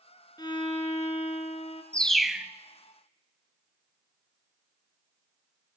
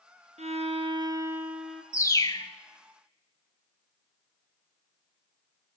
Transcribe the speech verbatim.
(no speech)